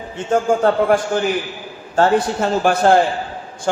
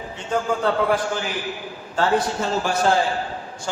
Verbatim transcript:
কৃতজ্ঞতা প্রকাশ করি তারই শিখানো ভাষায়।